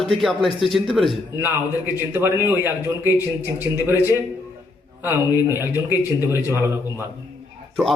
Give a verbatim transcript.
কি আপনার স্ত্রী চিনতে পেরেছে? না, ওদেরকে চিনতে পারেনি, ওই একজনকেই চিনতে পেরেছে। হ্যাঁ, উনি একজনকেই চিনতে পেরেছে ভালো রকম ভাবে।